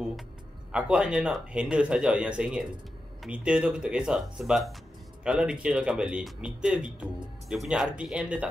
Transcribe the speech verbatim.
Aku hanya nak handle saja yang saya ingat tu. Meter tu aku tak kisah. Sebab kalau dikirakan balik, meter V two dia punya R P M dia tak